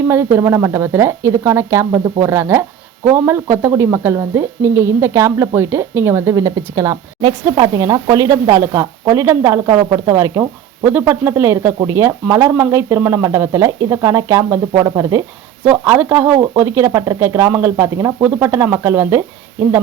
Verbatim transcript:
ஸ்ரீமதி திருமண மண்டபத்தில் இதுக்கான கேம்ப் வந்து போடுறாங்க. கோமல் கொத்தகுடி மக்கள் வந்து நீங்கள் இந்த கேம்பில் போயிட்டு நீங்கள் வந்து விண்ணப்பிச்சுக்கலாம். நெக்ஸ்ட்டு பார்த்தீங்கன்னா கொள்ளிடம் தாலுக்கா. கொள்ளிடம் தாலுக்காவை பொறுத்த வரைக்கும் புதுப்பட்டினத்தில் இருக்கக்கூடிய மலர்மங்கை திருமண மண்டபத்தில் இதற்கான கேம்ப் வந்து போடப்படுது. ஸோ அதுக்காக ஒதுக்கிடப்பட்டிருக்க கிராமங்கள் பார்த்தீங்கன்னா புதுப்பட்டின மக்கள் வந்து இந்த